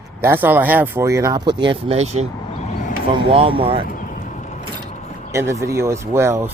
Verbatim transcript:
That's all I have for you, and I'll put the information from Walmart in the video as well.